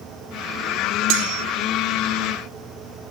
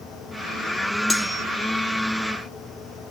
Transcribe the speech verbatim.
(no speech)